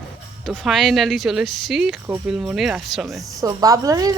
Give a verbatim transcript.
তো ফাইনালি চলে এসেছি কপিলমুনির আশ্রমে। সো বাবলার